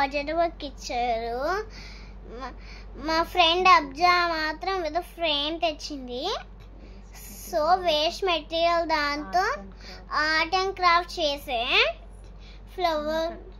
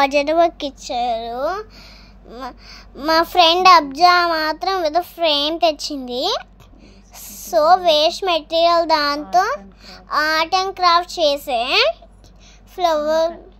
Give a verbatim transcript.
Project work ఇచ్చారు. మా friend అబ్జా మాత్రం ఏదో ఫ్రేమ్ తెచ్చింది. సో వేస్ట్ మెటీరియల్ దాంతో ఆర్ట్ అండ్ క్రాఫ్ట్ చేసే ఫ్లవర్